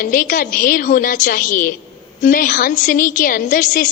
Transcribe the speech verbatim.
अंडे का ढेर होना चाहिए। मैं हंसनी के अंदर से